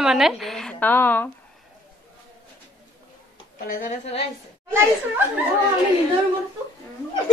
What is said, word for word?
মানে অ কলেজৰে চলাই আছে লাগিছে আমি নিজৰ মনটো